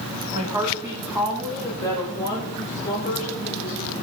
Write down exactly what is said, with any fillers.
My heart beat calmly as that of one who slumbers